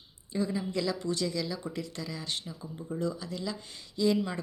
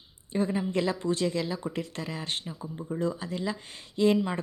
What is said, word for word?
ಇವಾಗ ನಮಗೆಲ್ಲ ಪೂಜೆಗೆಲ್ಲ ಕೊಟ್ಟಿರ್ತಾರೆ ಅರಿಶಿನ ಕೊಂಬುಗಳು, ಅದೆಲ್ಲ ಏನು ಮಾಡಬೇಕು